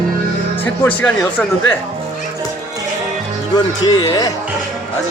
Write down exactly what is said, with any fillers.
책 볼 시간이 없었는데 이번 기회에 아주